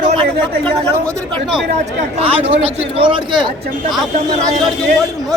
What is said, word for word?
ఏదైతే